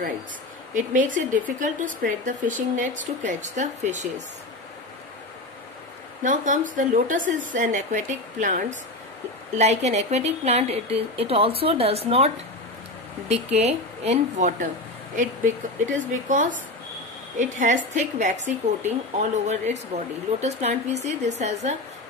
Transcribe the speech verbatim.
rights. It makes it difficult to spread the fishing nets to catch the fishes. Now comes the lotus is an aquatic plant. Like an aquatic plant, it is, it also does not decay in water. It, it is because it has thick waxy coating all over its body. Lotus plant we see this has a